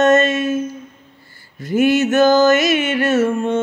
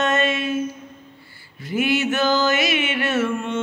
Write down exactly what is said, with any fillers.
হৃদয়ের